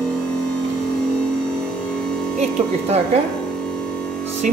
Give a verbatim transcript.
Esto que está acá